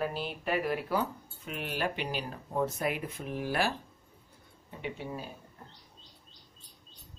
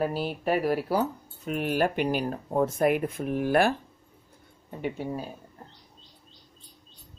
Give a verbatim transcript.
நீட்டாக இது வரைக்கும் ஃபுல்லாக பின்னிடணும். ஒரு சைடு ஃபுல்லாக இப்படி பின்னு